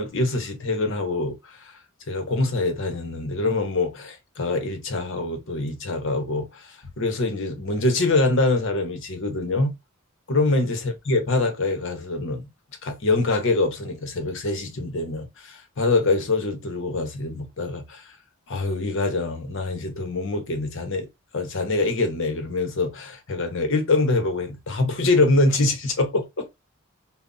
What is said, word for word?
여섯 시 퇴근하고 제가 공사에 다녔는데 그러면 뭐 가 일 차 하고 또 이 차 가고 그래서 이제 먼저 집에 간다는 사람이 지거든요. 그러면 이제 새벽에 바닷가에 가서는 가- 영 가게가 없으니까 새벽 세 시쯤 되면 바닷가에 소주 들고 가서 먹다가 아유 이 과장 나 이제 더 못 먹겠는데 자네 어, 자네가 이겼네 그러면서 해가 내가 일 등도 해보고 했는데 다 부질없는 짓이죠.